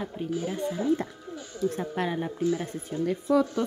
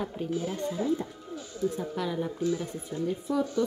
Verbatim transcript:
La primera salida, o sea, para la primera sesión de fotos.